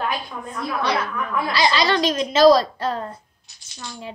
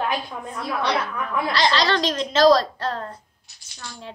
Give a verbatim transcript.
I comment. I'm not, I, I, I'm not I, I don't even know what uh, song that is.